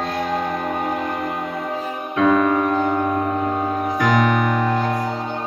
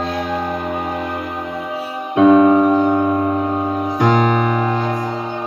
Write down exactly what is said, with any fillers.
(no speech)